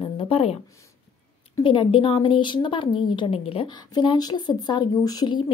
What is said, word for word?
എന്ന് പറയാം. പിന്നെ ഡിനോമിനേഷൻ എന്ന് പറഞ്ഞു കഴിഞ്ഞിട്ടുണ്ടെങ്കിൽ ഫിനാൻഷ്യൽ അസറ്റ്സ് ആർ യൂഷ്വലി